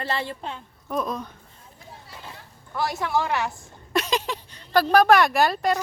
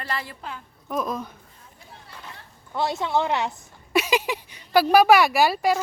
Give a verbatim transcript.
Malayo pa. Oo. Oh, isang oras. Pag mabagal, pero